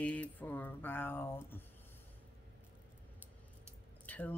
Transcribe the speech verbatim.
for about two